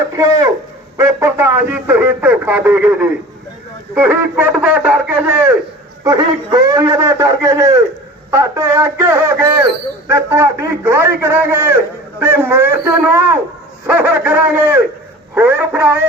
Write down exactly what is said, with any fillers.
ਦੇਖਿਓ ਤੇ ਪ੍ਰਧਾਨ ਜੀ ਤੁਸੀਂ ਧੋਖਾ ਦੇ ਗਏ ਜੀ, ਤੁਸੀਂ ਕੁੱਟ ਤੋਂ ਡਰ ਗਏ ਜੇ, ਤੁਸੀਂ ਗੋਲੀਆਂ ਤੋਂ ਡਰ ਗਏ ਜੇ। ਤੁਹਾਡੇ ਅੱਗੇ ਹੋ ਗਏ ਤੇ ਤੁਹਾਡੀ ਗਵਾਹੀ ਕਰਾਂਗੇ ਤੇ ਮੋਰਚੇ ਨੂੰ ਸਫਲ ਕਰਾਂਗੇ। ਹੋਰ ਭਰਾਓ